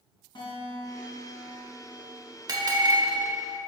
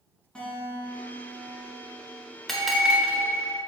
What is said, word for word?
(no speech)